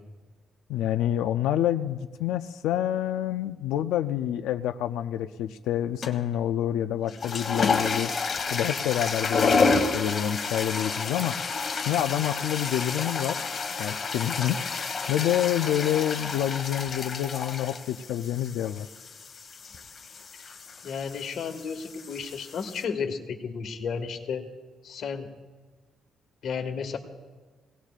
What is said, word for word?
Yani onlarla gitmezsem burada bir evde kalmam gerekecek. İşte seninle olur ya da başka birileriyle olur. Ya da hep beraber böyle buluşuruz ama ne adam akıllı bir gelirimiz var. Yani fikrimiz. Ne de böyle bulabileceğimiz bölümde zamanında hop diye çıkabileceğimiz bir yer var. Yani şu an diyorsun ki bu işi nasıl çözeriz peki bu işi? Yani işte sen yani mesela